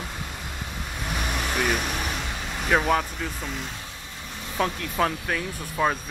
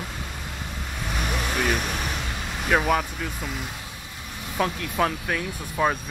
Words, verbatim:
So you, you ever want to do some funky fun things as far as